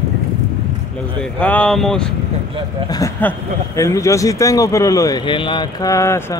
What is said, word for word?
Los dejamos. El, yo sí tengo, pero lo dejé en la casa.